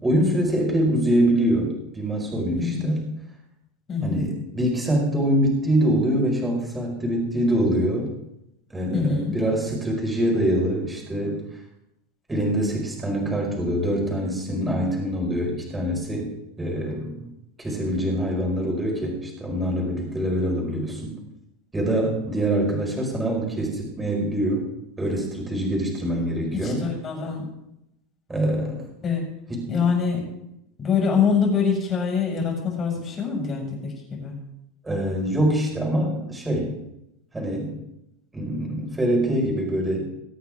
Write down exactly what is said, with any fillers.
oyun süresi epey uzayabiliyor. Bir masa oyunu işte. Hı hı. Hani bir iki saatte oyun bittiği de oluyor, beş altı saatte bittiği de oluyor. Ee, Hı hı. biraz stratejiye dayalı. İşte elinde sekiz tane kart oluyor. Dört tanesi senin item'ın oluyor. iki tanesi e, kesebileceğin hayvanlar oluyor ki işte onlarla birlikte level alabiliyorsun. Ya da diğer arkadaşlar sana onu kestirtmeyebiliyor. Öyle strateji geliştirmen gerekiyor. İşte adam Ee, evet, hiç, yani böyle ama onda böyle hikaye yaratma tarzı bir şey var mı diğer dildeki gibi? e, yok işte ama şey hani hmm, F R P gibi böyle